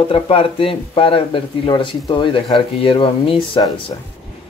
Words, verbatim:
Otra parte para vertirlo ahora sí todo y dejar que hierva mi salsa.